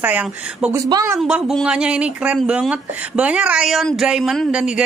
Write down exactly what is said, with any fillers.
Sayang, bagus banget buah bunganya ini, keren banget. Bawahnya rayon diamond dan